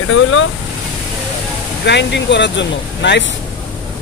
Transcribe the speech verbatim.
এটা হলো গ্রাইন্ডিং করার জন্য নাইফ।